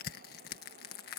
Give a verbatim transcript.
(no speech)